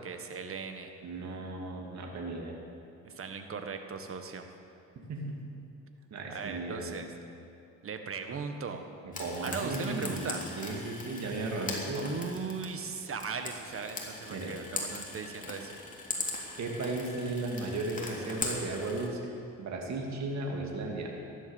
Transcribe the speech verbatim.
Que es L N. No, no aprendí. Está en lo incorrecto, socio. Nice. A ver, entonces, le pregunto. Oh. Ah, no, usted me pregunta. Sí, sí, sí, ya había error. Uy, sale, ¿sabes? No sé por qué estoy diciendo eso. ¿Qué país tiene las mayores reservas de agua dulce? ¿Brasil, China o Islandia?